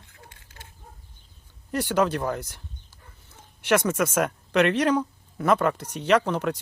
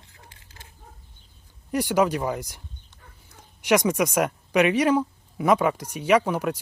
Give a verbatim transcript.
І сюди вдівається. Зараз ми це все перевіримо на практиці, як воно працює.